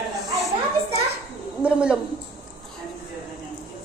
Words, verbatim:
Ay, habis na? Belum belum.